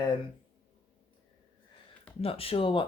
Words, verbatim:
Um, not sure what